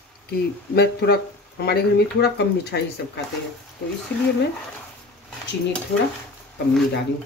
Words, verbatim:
कि मैं थोड़ा, हमारे घर में थोड़ा कम मिठाई सब खाते हैं, तो इसलिए मैं चीनी थोड़ा कम नहीं डाली हूँ।